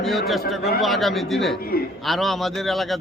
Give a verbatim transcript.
আমিও চেষ্টা করবো আগামী দিনে আরো আমাদের এলাকা